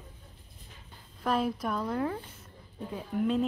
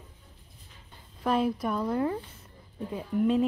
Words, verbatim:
five dollars. You get mini